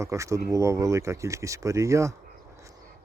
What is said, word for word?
Також тут була велика кількість парія.